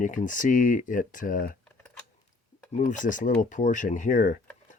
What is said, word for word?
You can see it uh, moves this little portion here